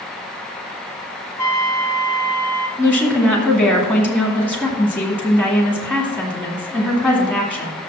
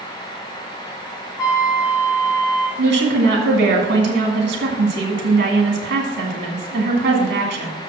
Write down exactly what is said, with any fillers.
Lucian could not forbear pointing out the discrepancy between Diana's past sentiments and her present action.